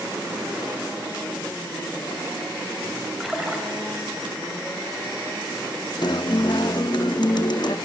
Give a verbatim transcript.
(no speech)